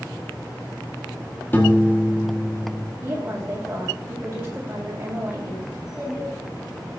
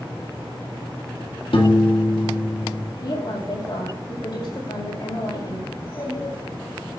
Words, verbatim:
Ia fazer dó e produce the color M O I E.